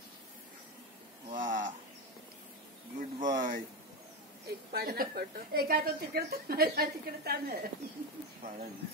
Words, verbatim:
वाह, good boy. एक पाडना photo. एक आता तिकडे तिकडे ताण आहे.